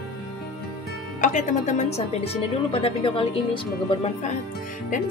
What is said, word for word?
Oke teman-teman, sampai di sini dulu pada video kali ini. Semoga bermanfaat dan